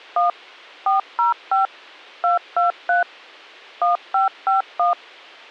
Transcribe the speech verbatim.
(no speech)